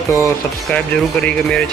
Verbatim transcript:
तो सब्सक्राइब जरूर करिएगा मेरे